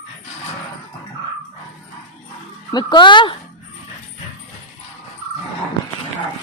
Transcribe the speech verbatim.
Miko!